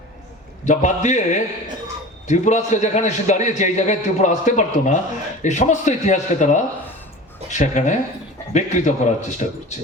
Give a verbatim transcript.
যা বাদ দিয়ে ত্রিপুরা আজকে যেখানে এসে দাঁড়িয়েছে, এই জায়গায় ত্রিপুরা আসতে পারতো না, এই সমস্ত ইতিহাসকে তারা সেখানে বিকৃত করার চেষ্টা করছে।